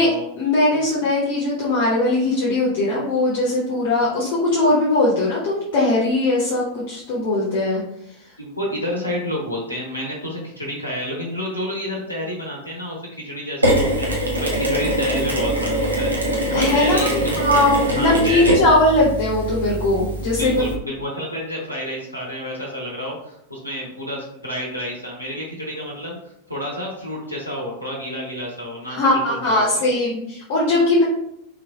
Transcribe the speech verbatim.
मैंने सुना है कि जो तुम्हारे वाली खिचड़ी होती है ना, वो जैसे पूरा उसको कुछ और भी बोलते हो ना तुम, तहरी ऐसा कुछ तो बोलते हैं। वो इधर साइड लोग बोलते हैं, मैंने तो उसे खिचड़ी खाया है, लेकिन लोग जो लोग इधर तहरी बनाते हैं ना उसे खिचड़ी जैसा ही बोलते हैं। भाई खिचड़ी तहरी में बहुत फर्क होता है। और है ना। तहरी बेसिकली, हाँ, हाँ नमकीन तहरी, चावल लगते हैं वो तो मेरे को, जैसे बिल्कुल नम... बिल्कुल, ऐसा लगता है जैसे फ्राई राइस खा रहे हैं वैसा सा लग रहा हो। उसमें पूरा ड्राई ड्राई सा, मेरे लिए खिचड़ी का मतलब थोड़ा सा फ्रूट जैसा हो, थोड़ा गीला गीला सा हो, ना कि हाँ बिल्कुल हाँ ड्राई। सेम। और जबकि